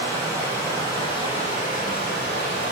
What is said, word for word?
(no speech)